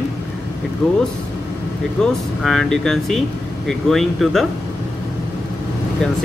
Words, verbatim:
it goes it goes and you can see it going to the